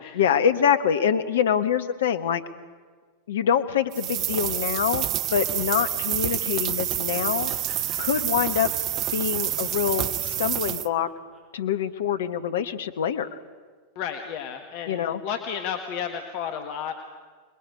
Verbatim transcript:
Yeah, exactly, and, you know, here's the thing, like, you don't think it's a big deal now, but not communicating this now could wind up being a real stumbling block to moving forward in your relationship later, Right, yeah, you and know? lucky enough, we haven't fought a lot.